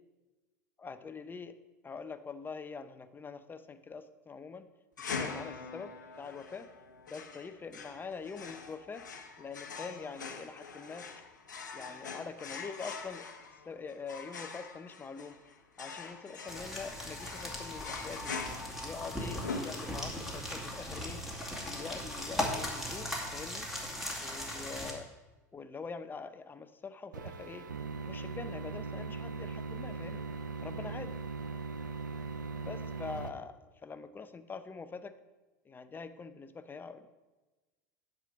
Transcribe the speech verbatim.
هتقولي ليه؟ هقول لك والله يعني احنا كلنا هنختار مثلا كده اصلا عموما، مش هيفرق معانا السبب بتاع الوفاة، بس هيفرق معانا يوم الوفاة، لان فاهم يعني الى حد ما يعني على كمان ليه اصلا س- آه، يوم الوفاة اصلا مش معلوم، عشان الانسان اصلا منا ما يجيش مثلا كل الاحياء دي يقعد ايه يعمل معاصي فانت في الاخر ايه يأتي يأتي يوم الدين فاهمني، و- واللي هو يعمل أع- اعمال الصالحة وفي الاخر ايه يخش الجنة، يبقى ده مثلا مش حد الى حد ما فاهمني، ربنا عادل. بس ف... فلما تكون اصلا تعرف يوم وفاتك يعني ده هيكون بالنسبة لك هيعقل